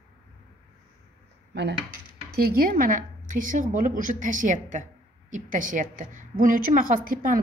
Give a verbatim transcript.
Mana tegi mana qiyshiq bo'lib уже tashiyapti. Ip tashiyapti. Buning uchun men hozir tepani